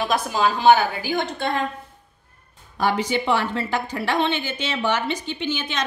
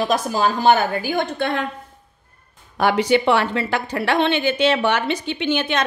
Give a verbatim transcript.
का सामान हमारा रेडी हो चुका है। अब इसे पाँच मिनट तक ठंडा होने देते हैं, बाद में इसकी पिनियाँ तैयार